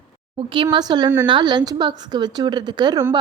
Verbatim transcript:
முக்கியமாக சொல்லணுன்னா லஞ்ச் பாக்ஸுக்கு வச்சு விட்றதுக்கு ரொம்ப